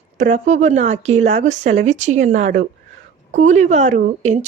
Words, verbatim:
ప్రభువు నాకీలాగు సెలవిచ్చియున్నాడు, కూలివారు ఎంచు